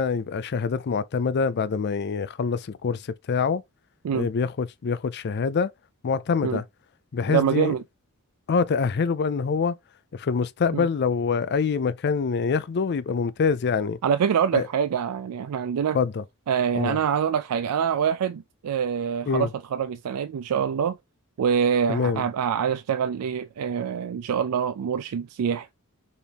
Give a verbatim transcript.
يبقى شهادات معتمدة بعد ما يخلص الكورس بتاعه. آه، امم بياخد بياخد شهادة معتمدة، امم ده بحيث ما دي جامد. اه تأهله بقى ان هو في مم. المستقبل لو اي مكان ياخده يبقى ممتاز يعني. على فكرة أقول لك آه، حاجة، يعني إحنا عندنا، اتفضل. آه يعني اه. أنا عايز أقول لك حاجة. أنا واحد آه خلاص امم. هتخرج السنة دي إن شاء الله، تمام. وهبقى عايز أشتغل إيه، آه إن شاء الله مرشد سياحي.